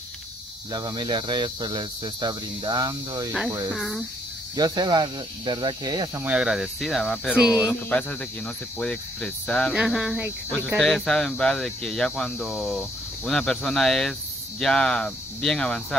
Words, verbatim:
La familia Reyes pues les está brindando y Ajá. pues yo sé, va, verdad que ella está muy agradecida, va, pero sí. lo que pasa es de que no se puede expresar. Ajá, pues ustedes saben, va, de que ya cuando una persona es ya bien avanzada